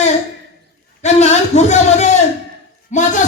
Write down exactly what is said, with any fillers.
नांद खुर्द्यामध्ये माझा